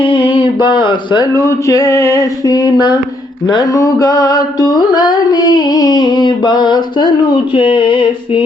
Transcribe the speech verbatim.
బాసలు చేసిన ననుగాతునని బాసలు చేసి